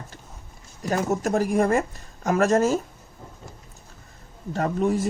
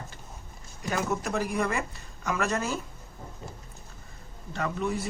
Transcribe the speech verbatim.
এটা আমি করতে পারি কিভাবে, আমরা জানি W ইজ